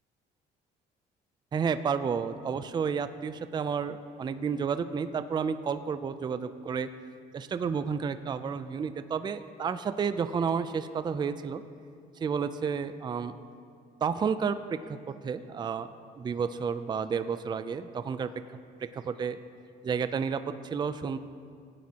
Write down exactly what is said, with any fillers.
হ্যাঁ, হ্যাঁ, পারবো। অবশ্য এই আত্মীয়র সাথে আমার অনেকদিন যোগাযোগ নেই। তারপর আমি কল করব, যোগাযোগ করে চেষ্টা করব ওখানকার একটা ওভারঅল ভিউ নিতে। তবে তার সাথে যখন আমার শেষ কথা হয়েছিল, সে বলেছে আম তখনকার প্রেক্ষাপটে আ দুই বছর বা দেড় বছর আগে তখনকার প্রেক্ষা প্রেক্ষাপটে জায়গাটা নিরাপদ ছিল। সুন